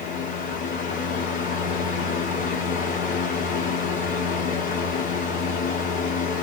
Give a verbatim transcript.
(no speech)